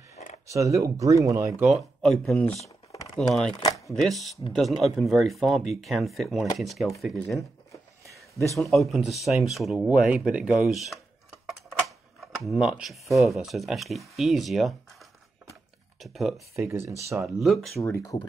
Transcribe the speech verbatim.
So the little green one I got opens like this. Doesn't open very far, but you can fit one eighteen scale figures in. This one opens the same sort of way, but it goes much further, so it's actually easier to put figures inside. Looks really cool, but